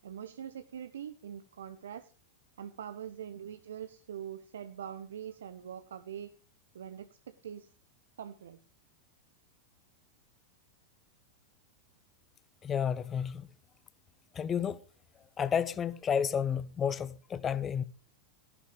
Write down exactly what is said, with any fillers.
Emotional security, in contrast, empowers the individuals to set boundaries and walk away when respect is compressed. Yeah, definitely. And you know, attachment thrives on most of the time in